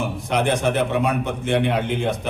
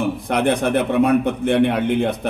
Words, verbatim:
साध्या साध्या प्रमाणपत्रे आणि हाडलेली असतात।